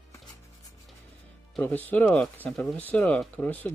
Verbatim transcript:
Professor Oak, sempre professor Oak, professor